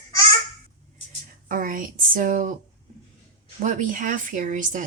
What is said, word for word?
Alright, so what we have here is that